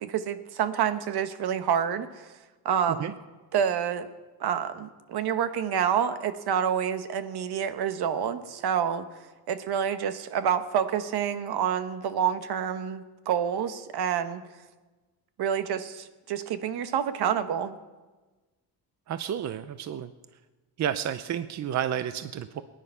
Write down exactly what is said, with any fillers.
because it sometimes it is really hard. Um, Mhm. the um, when you're working out, it's not always immediate results. So it's really just about focusing on the long-term goals and really just just keeping yourself accountable. Absolutely, absolutely. Yes, I think you highlighted something important.